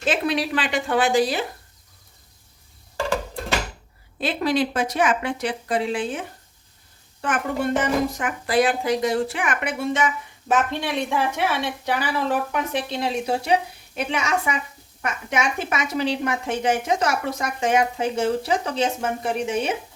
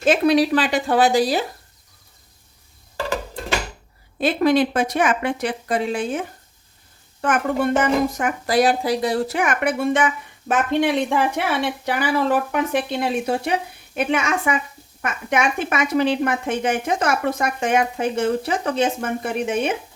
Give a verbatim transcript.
એક મિનિટ માટે થવા દઈએ। એક મિનિટ પછી આપણે ચેક કરી લઈએ તો આપણું ગુંદાનું શાક તૈયાર થઈ ગયું છે। આપણે ગુંદા બાફીને લીધા છે અને ચણાનો લોટ પણ શેકીને લીધો છે, એટલે આ શાક ચાર થી પાંચ મિનિટમાં થઈ જાય છે। તો આપણું શાક તૈયાર થઈ ગયું છે। તો ગેસ બંધ કરી દઈએ।